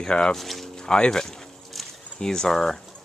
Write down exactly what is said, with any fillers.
We have Ivan. He's our